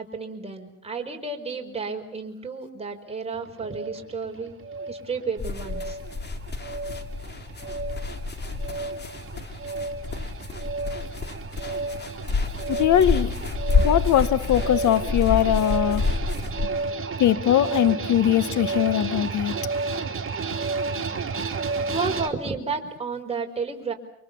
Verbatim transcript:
happening then. I did a deep dive into that era for a history history paper once. Really? What was the focus of your uh, paper? I'm curious to hear about it. It was on the impact on the telegraph